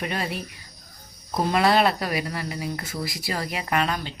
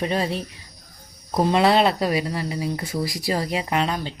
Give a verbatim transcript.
ഇപ്പോഴും അതിൽ കുമ്മളകളൊക്കെ വരുന്നുണ്ട്. നിങ്ങൾക്ക് സൂക്ഷിച്ച് നോക്കിയാൽ കാണാൻ പറ്റും.